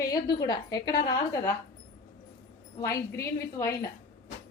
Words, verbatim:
వేయొద్దు కూడా, ఎక్కడ రాదు కదా. Wine green with wine